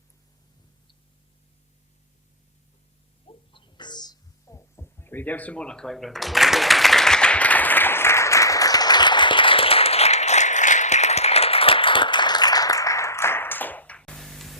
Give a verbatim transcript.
Can we give Simone a quick round of applause?